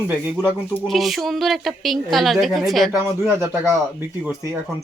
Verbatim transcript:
bag এগুলা কিন্তু কোনো সুন্দর একটা পিঙ্ক কালার দেখেন, এই ব্যাগটা আমরা দুই হাজার টাকা বিক্রি করছি, এখন